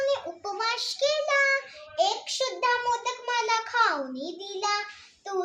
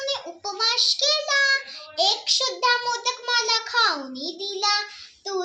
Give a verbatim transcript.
उपवास केला, एक सुद्धा मोदक मला खाऊनी दिला.